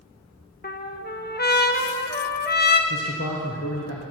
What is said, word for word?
Mister Parker, where are you at?